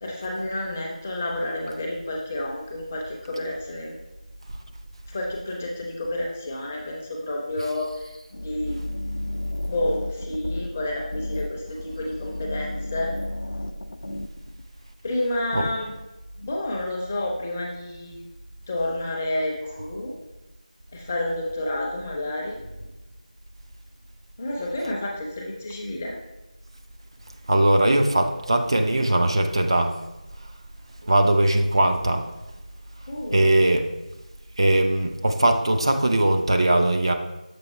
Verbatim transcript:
per farmelo al netto lavorare magari in qualche O N G, in qualche cooperazione, qualche progetto di cooperazione, penso proprio di boh, sì, voler acquisire questo tipo di competenze. Prima, boh, non lo so, prima di tornare giù e fare un dottorato magari. Non lo so, tu hai mai fatto il servizio civile? Allora, io ho fatto tanti anni, io ho una certa età, vado per i cinquanta Uh, e, e, mm, ho fatto un sacco di volontariato negli anni.